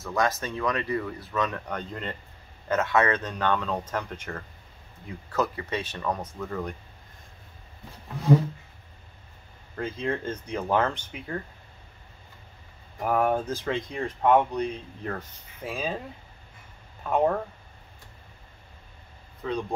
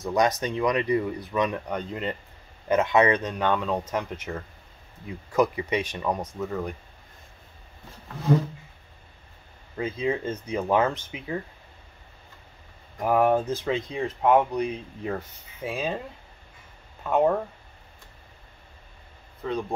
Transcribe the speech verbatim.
The last thing you want to do is run a unit at a higher than nominal temperature. You cook your patient almost literally. Right here is the alarm speaker. Uh, this right here is probably your fan power for the blood.